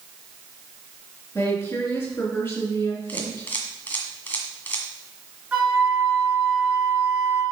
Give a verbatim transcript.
By a curious perversity of fate.